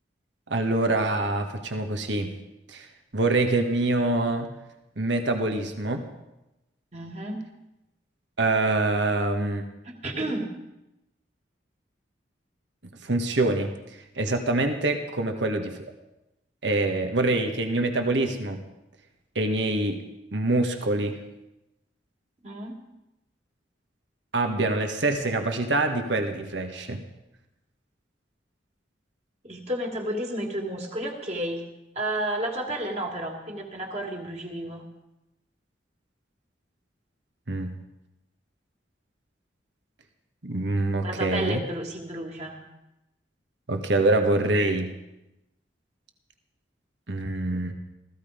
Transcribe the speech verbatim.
Allora facciamo così. Vorrei che il mio metabolismo Mhm. ehm, funzioni esattamente come quello di Flo. E vorrei che il mio metabolismo e i miei muscoli Mm. abbiano le stesse capacità di quelli di Flash. Il tuo metabolismo e i tuoi muscoli, ok. Eh, la tua pelle no, però, quindi appena corri bruci vivo. Mm. Mm, La ok, tua pelle bru- si brucia. ok, allora vorrei... mm,